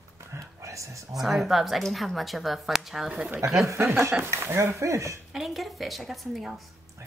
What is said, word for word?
What is this? Oh, Sorry, Bubs. I didn't have much of a fun childhood like I you. I got a fish. I got a fish. I didn't get a fish. I got something else.